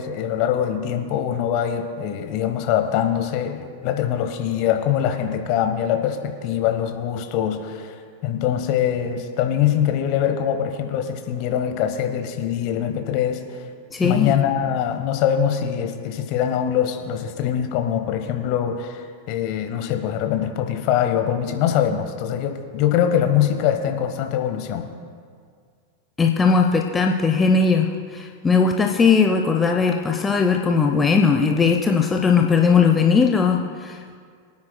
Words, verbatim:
a lo largo del tiempo uno va a ir, eh, digamos, adaptándose, la tecnología, cómo la gente cambia, la perspectiva, los gustos. Entonces, también es increíble ver cómo, por ejemplo, se extinguieron el cassette, el C D, el M P tres. Sí, Mañana no sabemos si es- existirán aún los, los streamings como, por ejemplo, eh, no sé, pues de repente Spotify o Apple Music, no sabemos. Entonces, yo, yo creo que la música está en constante evolución. estamos expectantes en ello. Me gusta así recordar el pasado y ver cómo, bueno, eh, de hecho nosotros nos perdimos los vinilos